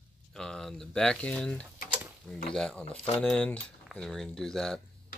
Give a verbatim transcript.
on the back end. We're going to do that on the front end, and then we're going to do that